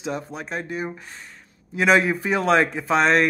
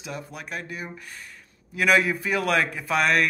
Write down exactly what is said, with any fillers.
stuff like I do. You know, you feel like if I